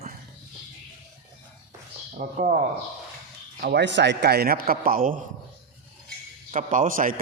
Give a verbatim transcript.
แล้วก็เอาไว้ใส่ไก่นะครับกระเป๋ากระเป๋าใส่